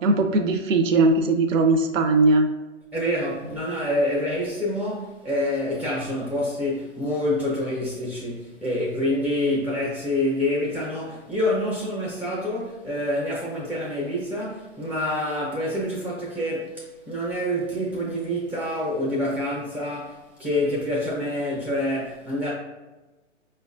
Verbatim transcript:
è un po' più difficile anche se ti trovi in Spagna. È vero, no, no, è, è verissimo. Eh, è chiaro, sono posti molto turistici e, e quindi i prezzi lievitano. Io non sono mai stato eh, né a Formentera né a Ibiza, ma per esempio il fatto che non è il tipo di vita o, o di vacanza che, che piace a me, cioè andare